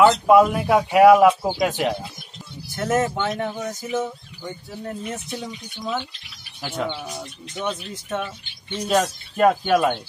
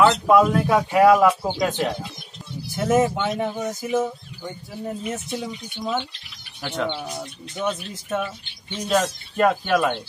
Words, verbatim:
Bird পালने का ख्याल आपको कैसे आया? ছেলে বায়না করেছিল ওই জন্য নিয়ে এসেছিলাম কিছু মাল। अच्छा, दस बीस टा। क्या क्या क्या लाए?